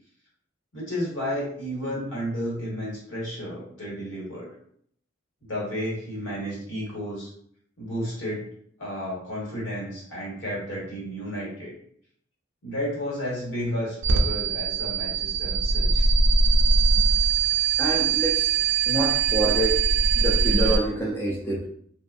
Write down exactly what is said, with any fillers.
which is why, even under immense pressure, they delivered. The way he managed egos, boosted uh, confidence, and kept the team united. That was as big a struggle as the matches themselves. And let's not forget the physiological age dip.